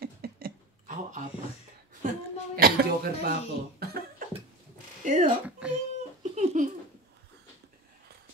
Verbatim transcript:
Ako, apat. Eh, joker pa ako. Ew.